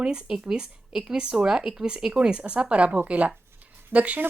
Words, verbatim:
एकोणीस एकवीस, एकवीस सोळा, एकवीस एकोणीस असा पराभव केला. दक्षिण